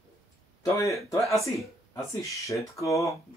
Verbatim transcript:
To je, to je asi, asi všetko.